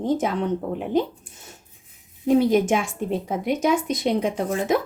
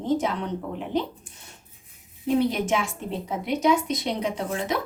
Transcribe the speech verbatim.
ಈ ಜಾಮೂನ್ ಬೌಲಲ್ಲಿ ನಿಮಗೆ ಜಾಸ್ತಿ ಬೇಕಾದರೆ ಜಾಸ್ತಿ ಶೇಂಗಾ ತಗೊಳ್ಳೋದು,